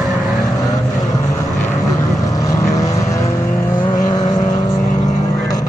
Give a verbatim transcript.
(no speech)